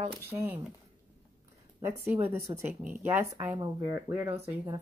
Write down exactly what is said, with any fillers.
Shame. Let's see where this will take me. Yes, I am a weird weirdo, so you're gonna